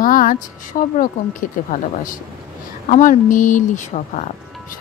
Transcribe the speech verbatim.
মাছ সব রকম খেতে ভালোবাসি, আমার মেয়েলি স্বভাব।